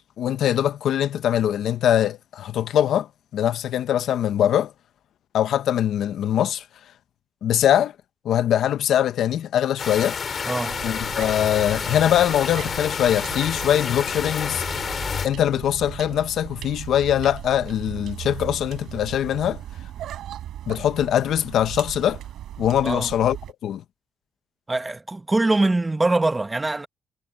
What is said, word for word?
وانت يا دوبك كل اللي انت بتعمله اللي انت هتطلبها بنفسك انت مثلا من بره، او حتى من من من مصر، بسعر، وهتبيعها له بسعر تاني اغلى شويه. اه. وهنا بقى المواضيع بتختلف شويه، في شويه دروب شيبينجز انت اللي بتوصل الحاجه بنفسك، وفي شويه لا، الشركه اصلا اللي انت بتبقى شاري منها بتحط الادرس بتاع الشخص ده وهما اه. بيوصلوها لك على طول. ك- كله من بره بره يعني.